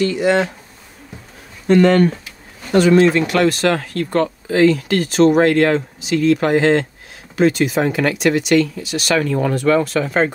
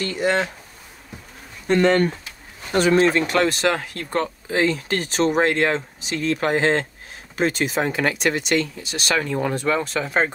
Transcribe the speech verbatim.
seat there, and then as we're moving closer, you've got a digital radio C D player here, Bluetooth phone connectivity. It's a Sony one as well, so very good.